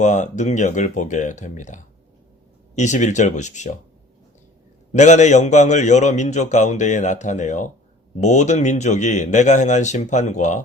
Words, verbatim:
와 능력을 보게 됩니다. 이십일 절 보십시오. 내가 내 영광을 여러 민족 가운데에 나타내어 모든 민족이 내가 행한 심판과